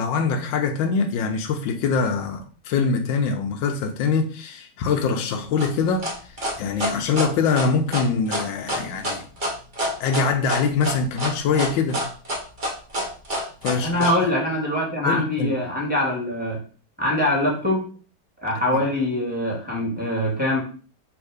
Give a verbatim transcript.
لو عندك حاجة تانية يعني شوف لي كده فيلم تاني او مسلسل تاني، حاول ترشحه لي كده. يعني عشان لو كده انا ممكن آه، يعني اجي اعدي عليك مثلا كمان شوية كده. ماشي. انا هقول لك، انا دلوقتي انا قول عندي لي. عندي على ال... عندي على اللابتوب حوالي آه، خم... آه، كام